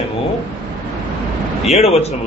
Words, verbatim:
ఏడవ వచనం